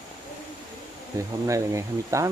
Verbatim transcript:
Thì hôm nay là ngày hai mươi tám